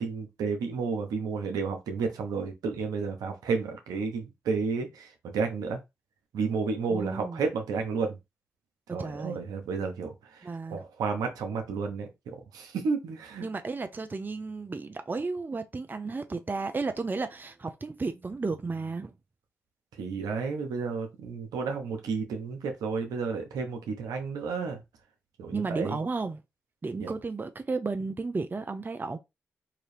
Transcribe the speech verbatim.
kinh tế vĩ mô và vi mô thì đều học tiếng Việt xong rồi, tự nhiên bây giờ phải học thêm cả cái kinh tế bằng tiếng Anh nữa. Vi mô, vĩ mô là học Ồ. hết bằng tiếng Anh luôn. Ôi Trời trời ơi! ơi, thế bây giờ, kiểu, Mà ho hoa mắt chóng mặt luôn ấy, kiểu Ừm, nhưng mà ý là sao tự nhiên bị đổi qua tiếng Anh hết vậy ta? Ý là tôi nghĩ là học tiếng Việt vẫn được mà. Thì đấy, bây giờ, ừm, tôi đã học một kỳ tiếng Việt rồi, bây giờ lại thêm một kỳ tiếng Anh nữa, kiểu như Nhưng mà điểm ổn vậy. hông? Điểm Điểm của tiếng b cái cái bên tiếng Việt á, ông thấy ổn?